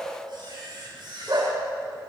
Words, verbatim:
(no speech)